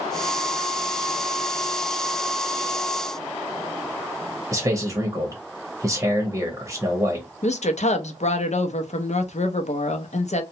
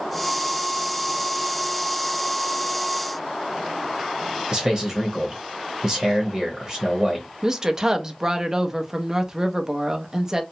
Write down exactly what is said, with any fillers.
His face is wrinkled. His hair and beard are snow white. Mister Tubbs brought it over from North Riverboro and set